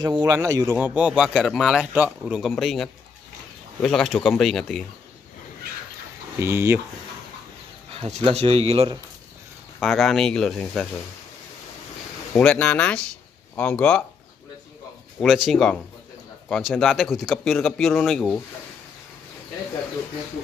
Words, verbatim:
Sewulan lah urung apa-apa agar maleh tok, urung kemringet. Wis lekas do kemringet iki. Piye? Jelas yo iki lur. Pakane iki lur sing jelas. Kulit nanas, onggok, kulit singkong. Kulit singkong. Konsentrate go dikepir-kepir ngono iku.